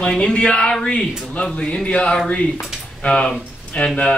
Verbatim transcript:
Playing India Arie, the lovely India Arie. Um, and uh,